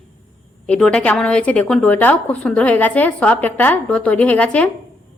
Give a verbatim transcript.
এই ডোটা কেমন হয়েছে দেখুন, ডোটাও খুব সুন্দর হয়ে গেছে, সফট একটা ডো তৈরি হয়ে গেছে।